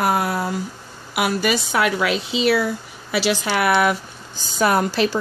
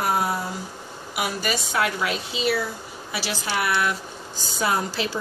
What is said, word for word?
Um, on this side right here, I just have some paper